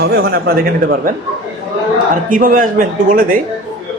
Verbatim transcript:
হবে, ওখানে আপনারা দেখে নিতে পারবেন। আর কিভাবে আসবেন একটু বলে দেই।